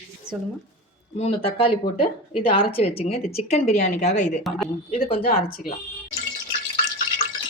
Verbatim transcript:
சொல்லுமா மூணு தக்காளி போட்டு இது அரைச்சி வச்சுங்க. இது சிக்கன் பிரியாணிக்காக. இது இது கொஞ்சம் அரைச்சிக்கலாம்.